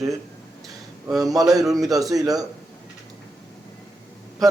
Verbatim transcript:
Malay Rol midasıyla